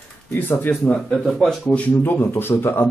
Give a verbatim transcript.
И, соответственно, эта пачка очень удобна, то что это